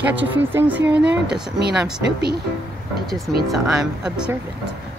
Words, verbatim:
catch a few things here and there doesn't mean I'm Snoopy. It just means that I'm observant.